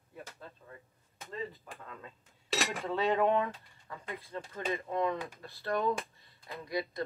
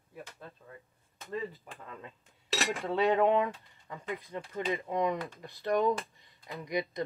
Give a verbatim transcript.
Yep, that's right. Lid's behind me. Put the lid on. I'm fixing to put it on the stove and get the